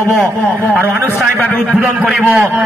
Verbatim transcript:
আৰু আনুষ্ঠানিকভাৱে উদ্বোধন কৰিব।